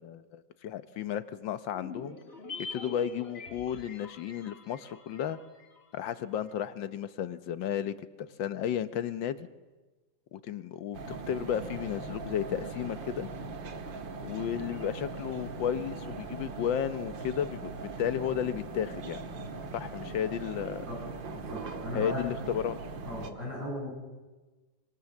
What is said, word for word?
آه، في ح- في مراكز ناقصه عندهم، يبتدوا بقى يجيبوا كل الناشئين اللي في مصر كلها، على حسب بقى انت رايح نادي مثلا الزمالك، الترسانة، ايا كان النادي، وتم وبتختبر بقى فيه، بينزلوك زي تقسيمه كده، واللي بيبقى شكله كويس وبيجيب اجوان وكده بيبقى- بالتالي هو ده اللي بيتاخد يعني. صح؟ مش هي دي ال- اه بالظبط. انا هي دي بقى الاختبارات؟ اه انا اول